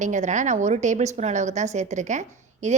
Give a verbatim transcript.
அப்படிங்கிறதுனால நான் ஒரு டேபிள் ஸ்பூன் அளவுக்கு தான் சேர்த்துருக்கேன். இதே